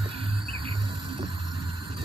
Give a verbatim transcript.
(no speech)